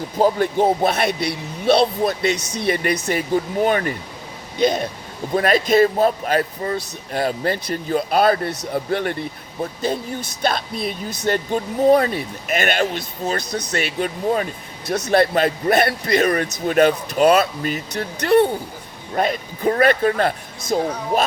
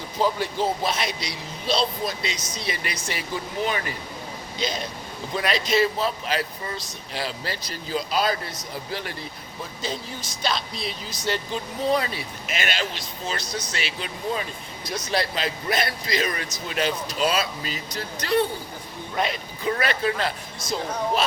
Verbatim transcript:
The public go by, they love what they see and they say good morning. Yeah, when I came up, I first uh, mentioned your artist ability, but then you stopped me and you said good morning, and I was forced to say good morning, just like my grandparents would have taught me to do, right? Correct or not? So why